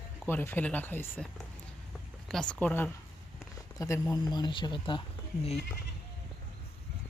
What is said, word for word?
করে ফেলে রাখা হয়েছে, কাজ করার তাদের মন মানসিকতা নেই।